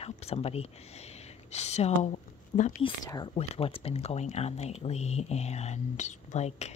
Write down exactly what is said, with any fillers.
help somebody. So let me start with what's been going on lately and like